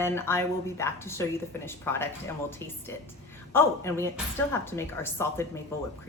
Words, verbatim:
and I will be back to show you the finished product and we'll taste it. Oh, and we still have to make our salted maple whipped cream.